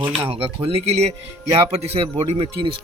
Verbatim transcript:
खोलना होगा। खोलने के लिए यहाँ पर जैसे बॉडी में तीन